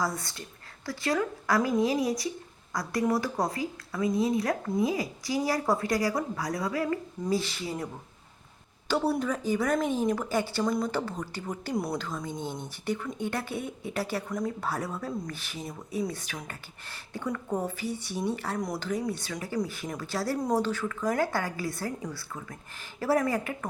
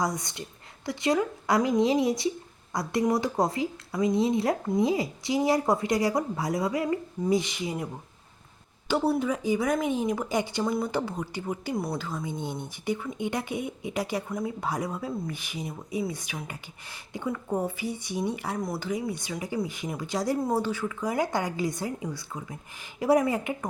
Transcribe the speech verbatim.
First step. তো চলুন, আমি নিয়ে নিয়েছি অর্ধেক মতো কফি আমি নিয়ে নিলাম, নিয়ে চিনি আর কফিটাকে এখন ভালোভাবে আমি মিশিয়ে নেব। তো বন্ধুরা, এবার আমি নিয়ে নেব এক চামচ মতো ভর্তি ভর্তি মধু আমি নিয়ে নিয়েছি। দেখুন এটাকে এটাকে এখন আমি ভালোভাবে মিশিয়ে নেব এই মিশ্রণটাকে। দেখুন কফি, চিনি আর মধুর এই মিশ্রণটাকে মিশিয়ে নেব। যাদের মধু শ্যুট করে না তারা গ্লিসারিন ইউজ করবেন। এবার আমি একটা